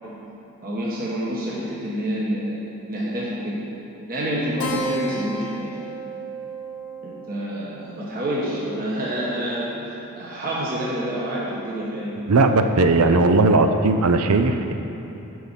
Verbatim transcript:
حُب أو يخسر ويبُص لحتّة اللي هي ال الأهداف وكده، لأن هي بتبقى performance مش أهداف. أنت ما تحاولش، أنا أنا حافظ الريتم ده وعارف الدنيا فيها إيه. لأ، بس يعني والله العظيم أنا شايف